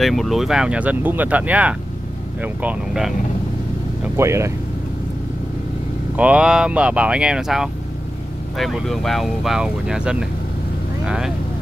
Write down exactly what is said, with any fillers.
Đây một lối vào nhà dân, bung cẩn thận nhá. Đây ông con ông đang, đang quậy ở đây. Có mở bảo anh em là sao không? Đây một đường vào vào của nhà dân này. Đấy.